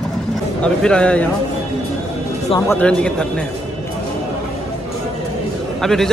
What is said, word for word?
अभी फिर आया यहाँ, तो हम का ट्रेन टिकट काटने हैं। अभी